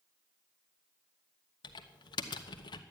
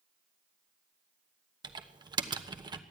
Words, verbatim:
(no speech)